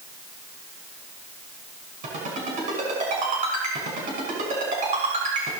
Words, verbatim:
(no speech)